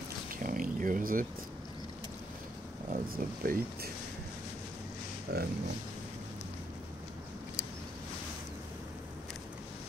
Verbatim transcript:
Can we use it as a bait? I don't know.